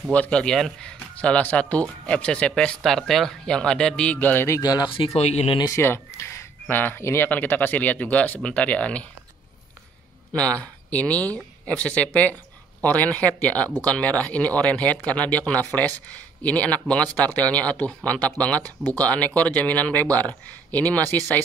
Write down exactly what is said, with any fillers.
buat kalian salah satu F C C P Startel yang ada di Galeri Galaxy Koi Indonesia. Nah, ini akan kita kasih lihat juga sebentar ya nih. Nah, ini F C C P orange head ya, bukan merah. Ini orange head karena dia kena flash. Ini enak banget startelnya atuh, mantap banget. Bukaan ekor jaminan lebar. Ini masih size